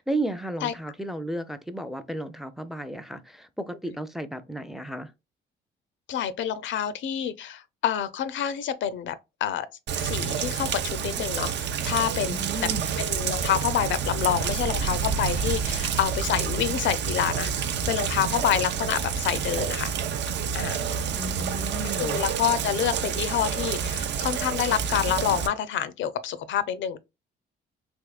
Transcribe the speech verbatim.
แล้วอย่างเงี้ยค่ะ รใชอง่ค่เท้าะ ที่เราเลือกอะ ที่บอกว่าเป็นรองเท้าผ้าใบอะค่ะ ปกติเราใส่แบบไหนอะคะ? ใส่เป็นรองเท้าที่ อ่า ค่อนข้างที่จะเป็นแบบ อ่า ส สีที่เข้ากับชุดนิดหนึ่งเนาะ ถ้าเป็อน แบบ ืม เป็นรองเท้าผ้าใบแบบลำลอง ไม่ใช่รองเท้าผ้าใบที่เอาไปใส่วิ่ง ใส่กีฬานะ เป็นรองเท้าผ้าใบลักษณะแบบใส่เดินอะค่ะ อา อืคือ แล้วม ก็จะเลือกเป็นยี่ห้อที่ค่อนข้างได้รับการรับรองมาตรฐานเกี่ยวกับสุขภาพนิดหนึ่ง